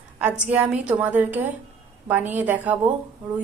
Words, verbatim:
আজকে আমি তোমাদেরকে বানিয়ে দেখাবো রুই